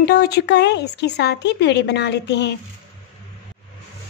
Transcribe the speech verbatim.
ठंडा हो चुका है, इसके साथ ही प्यूरी बना लेते हैं।